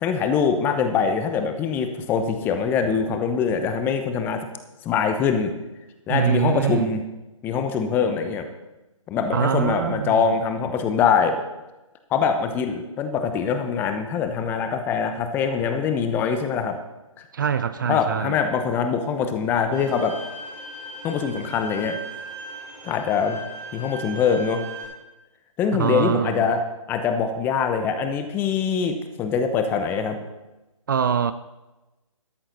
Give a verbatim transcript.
นั่งถ่ายรูปมากเกินไปถ้าเกิดแบบที่มีโซนสีเขียวมันจะดูความร่มรื่นจะทำให้คนทำงานสบายขึ้นและอาจจะมีห้องประชุมมีห้องประชุมเพิ่มอะไรเงี้ยแบบให้คนมามาจองทำห้องประชุมได้เพราะแบบบางทีเป็นปกติต้องทำงานถ้าเกิดทำงานร้านกาแฟร้านคาเฟ่พวกนี้มันจะมีน้อยใช่ไหมล่ะครับใช่ครับใช่ใช่ถ้าแบบบางคนสามารถบุกห้องประชุมได้เพื่อให้เขาแบบห้องประชุมสำคัญอะไรเงี้ยอาจจะมีห้องประชุมเพิ่มเนาะซึ่งทำเลนี่ผมอาจจะอาจจะบอกยากเลยครับอันนี้พี่สนใจจะเปิดแถวไหนครับเอ่อ